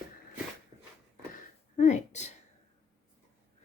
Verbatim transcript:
Right.